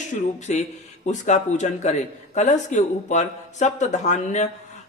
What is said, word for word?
रूप से उसका पूजन करें। कलश के ऊपर सप्त धान्य